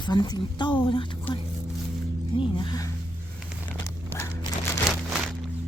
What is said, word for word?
ฟันสิงโตนะทุกคนนี่นะคะ